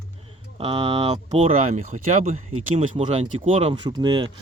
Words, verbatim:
а, по рамі хоча б, якимось може антикором, щоб не